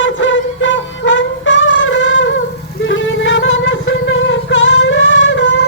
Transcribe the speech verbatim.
(no speech)